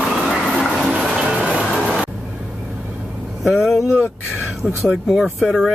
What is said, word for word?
Oh, look. Looks like more Federal.